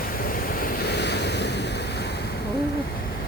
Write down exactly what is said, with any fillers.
(no speech)